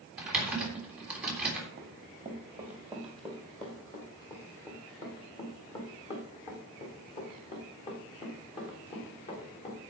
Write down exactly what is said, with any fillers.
(no speech)